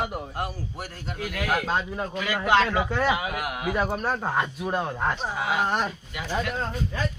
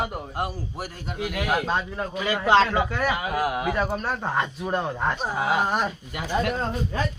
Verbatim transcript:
આ હું ભોય થઈ કરતો બાજુના કોમના તો આટલો કરે બીજા કોમના તો હાથ જોડાવો હાથ